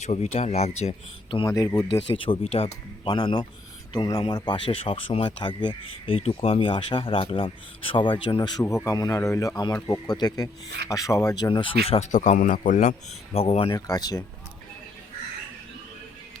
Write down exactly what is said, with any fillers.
ছবিটা লাগছে। তোমাদের উদ্দেশ্যে ছবিটা বানানো, তোমরা আমার পাশে সব সময় থাকবে এইটুকু আমি আশা রাখলাম। সবার জন্য শুভ কামনা রইল আমার পক্ষ থেকে, আর সবার জন্য সুস্বাস্থ্য কামনা করলাম ভগবানের কাছে।